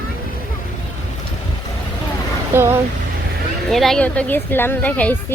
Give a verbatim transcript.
তো এর আগেও তো গেছিলাম, দেখাইছি।